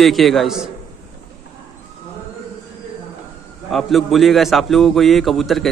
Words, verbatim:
देखिए गाइस, आप लोग बोलिए गाइस, आप लोगों को ये कबूतर कैसे